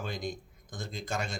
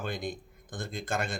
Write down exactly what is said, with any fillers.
হয়নি, তাদেরকে কারাগারে